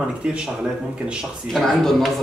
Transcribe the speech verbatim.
كتير شغلات ممكن الشخص كان عنده النظر